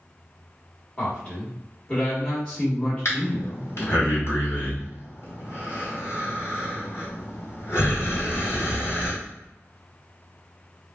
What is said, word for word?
Often, but I have not seen much new. Heavy breathing.